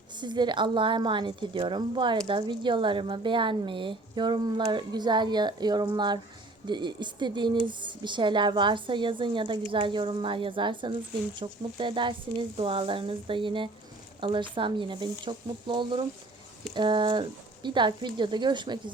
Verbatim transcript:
Sizleri Allah'a emanet ediyorum. Bu arada videolarımı beğenmeyi, yorumlar, güzel yorumlar, istediğiniz bir şeyler varsa yazın ya da güzel yorumlar yazarsanız beni çok mutlu edersiniz. Dualarınızı da yine alırsam yine beni çok mutlu olurum. Ee, bir dahaki videoda görüşmek üzere.